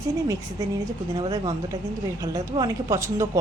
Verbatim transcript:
চিনি মিক্সিতে নিয়ে নিয়েছি, পুদিনা পাতার গন্ধটা কিন্তু বেশ ভালো লাগবে, অনেকে পছন্দ